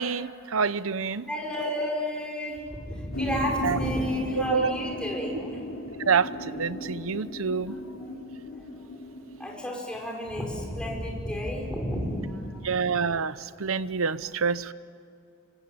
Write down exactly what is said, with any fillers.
Hey, how are you doing? Hello. Good afternoon. How are you doing? Good afternoon to you too. I trust you're having a splendid day. Yeah, splendid and stressful.